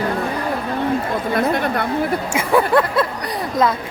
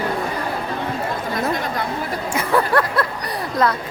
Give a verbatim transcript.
lakh